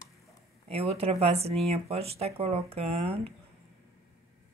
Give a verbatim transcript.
Em outra vasilhinha pode estar colocando.